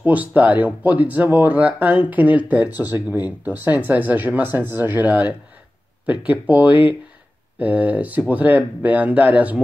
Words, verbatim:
spostare un po' di zavorra anche nel terzo segmento, senza esagerare, ma senza esagerare, perché poi eh, si potrebbe andare a smontare